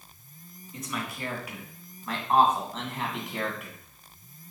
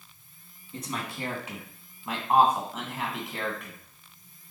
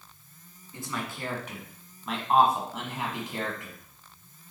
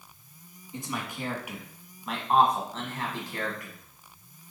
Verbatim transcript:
It's my character. My awful, unhappy character.